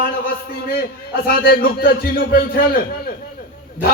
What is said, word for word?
वस्ती में असां ते नुक्ता चीनू पे थियन